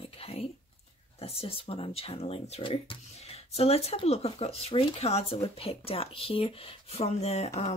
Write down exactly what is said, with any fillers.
Okay, that's just what I'm channeling through. So let's have a look. I've got three cards that were picked out here from the um,